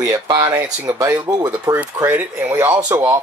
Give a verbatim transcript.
We have financing available with approved credit, and we also offer